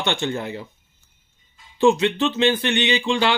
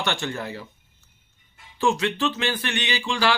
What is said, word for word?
पता चल जाएगा। तो विद्युत में से ली गई कुल धारा